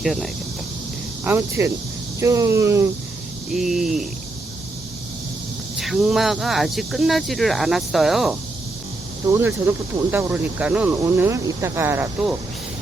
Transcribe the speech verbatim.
지어놔야겠다. 아무튼 좀 이 장마가 아직 끝나지를 않았어요. 또 오늘 저녁부터 온다 그러니까는 오늘 이따가라도